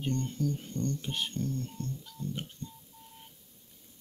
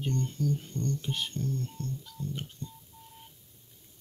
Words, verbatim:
стандартный